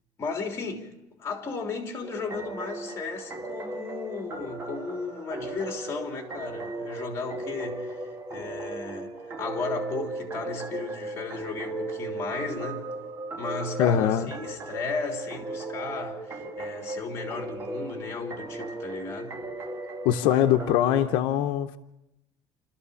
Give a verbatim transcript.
Mas enfim, atualmente eu ando jogando mais o C S como, como uma diversão, né, cara? Jogar o que agora há pouco que tá nesse período de férias eu joguei um pouquinho mais, né? Mas, cara, Aham. sem estresse, sem buscar é, ser o melhor do mundo, nem algo do tipo, tá ligado? O sonho do Pro, então,